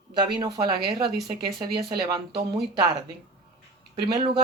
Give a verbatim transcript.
David no fue a la guerra, dice que ese día se levantó muy tarde. En primer lugar,